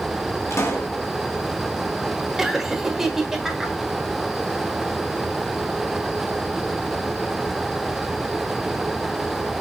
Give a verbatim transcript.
(no speech)